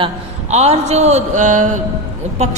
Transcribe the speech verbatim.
और जो पक्ष